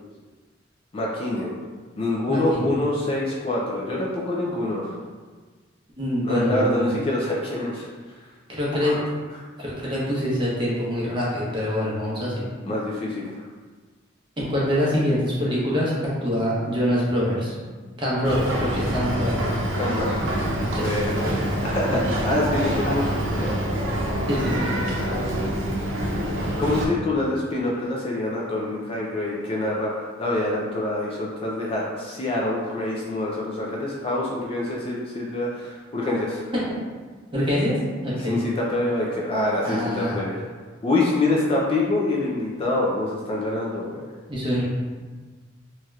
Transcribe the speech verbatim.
Maquine. Ninguno, Aquí. uno, seis, cuatro. Yo le pongo ninguno. Mm, No, la Bueno, verdad, ni siquiera sé quién es. creo que le, creo que le pusiste el tiempo muy rápido, pero bueno, vamos así. Más difícil. ¿En cuál de las siguientes películas actúa Jonas Brothers? Camp Rock, creo que es Camp Rock. Calma. Sí, Eh, ah, sí, sí, sí, sí. ¿cómo se titula el spin-off de la serie Anatomy High Grade que narra la vida del actor Addison tras dejar Seattle, Grace, Nuevas a Los Ángeles? House, urgencias, sí, sí, ya. Urgencias. ¿Urgencias? Sin Ok. cita previa hay que. Ah, la sin cita Ah, previa. Uy, mira, está Pico y el invitado. Nos están ganando, güey. y son